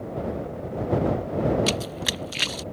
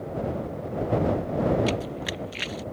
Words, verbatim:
(no speech)